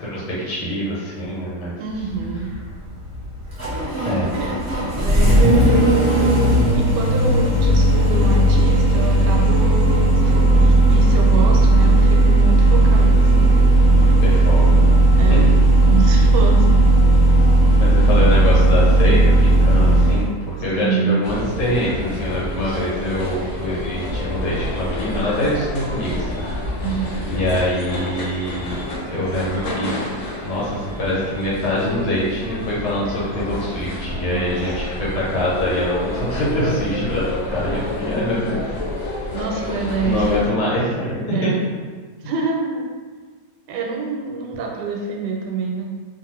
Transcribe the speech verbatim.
Perspectiva, assim, mas... Uhum. É. E quando eu descubro um artista, eu acabo... Isso eu gosto, né? Eu fico muito focada, assim. Performance. É, como se fosse. Mas eu falei o negócio da seita, ficando assim, porque eu já tive algumas experiências, assim, eu lembro que uma vez eu fui e tinha um date com uma menina, ela até estudou comigo, assim. E aí, eu lembro que, nossa, parece que metade do date foi falando sobre Taylor Swift. E aí a gente foi pra casa e ela falou, você assiste pra tocar? E eu falei, ai meu Deus. Nossa, verdade. Não aguento mais. É, é não, não dá pra defender também, né?